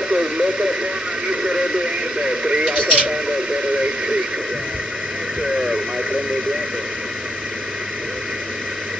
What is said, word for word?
Local one, East Road, three Alpha Tango, zero eight six. Uh, my friend,